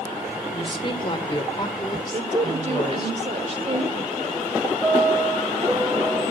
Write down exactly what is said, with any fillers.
You speak like the apocalypse. It didn't do any such thing.